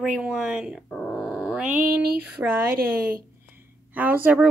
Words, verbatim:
Everyone, rainy Friday. How's everyone?